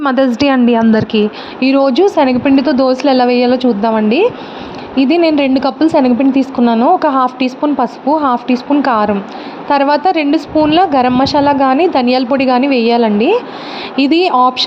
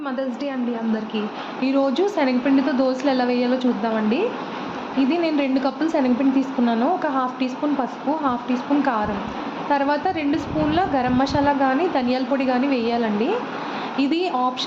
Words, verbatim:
Mothers day అండి అందరికీ. ఈరోజు శనగపిండితో దోశలు ఎలా వేయాలో చూద్దామండి. ఇది నేను రెండు కప్పులు శనగపిండి తీసుకున్నాను. ఒక హాఫ్ టీ స్పూన్ పసుపు, హాఫ్ టీ స్పూన్ కారం, తర్వాత రెండు స్పూన్ల గరం మసాలా కానీ ధనియాల పొడి కానీ వేయాలండి. ఇది ఆప్షన్.